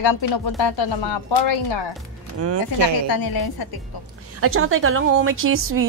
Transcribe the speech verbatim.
Ang pinupuntahan to ng mga foreigner. Okay. Kasi nakita nila yun sa TikTok. At saka teka lang, oh, may cheese sweet.